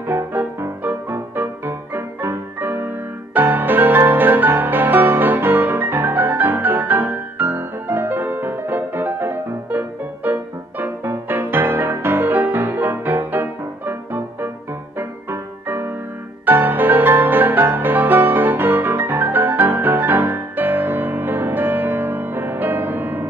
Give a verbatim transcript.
(no speech)